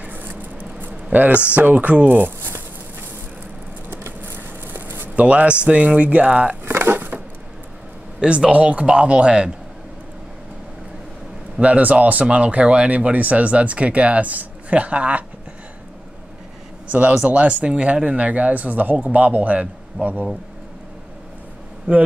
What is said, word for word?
That is so cool. The last thing we got is the Hulk bobblehead. That is awesome. I don't care what anybody says. That's kick-ass. So that was the last thing we had in there, guys, was the Hulk bobblehead.